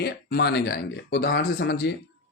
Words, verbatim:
माने जाएंगे। उदाहरण से समझिए,